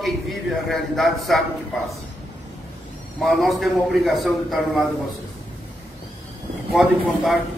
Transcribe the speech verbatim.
Quem vive a realidade sabe o que passa. Mas nós temos a obrigação de estar no lado de vocês. Podem contar